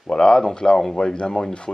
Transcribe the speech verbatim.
Voilà, donc là on voit évidemment une photo